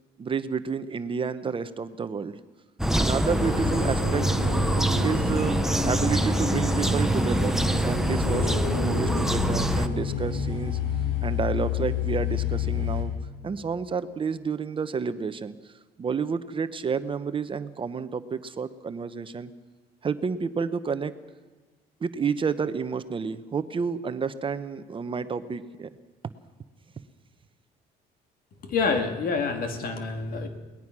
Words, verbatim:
bridge between India and the rest of the world. Another beautiful aspect is the ability to bring people together. Families watch movies together and discuss scenes and dialogues like we are discussing now, and songs are placed during the celebration. Bollywood creates shared memories and common topics for conversation, helping people to connect with each other emotionally. Hope you understand uh, my topic. Yeah. Yeah, yeah, yeah, I understand. And uh,